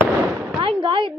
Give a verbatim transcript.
Nein, geil.